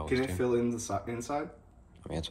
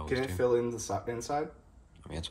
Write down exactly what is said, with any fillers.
Can it fill in the inside? I mean, it's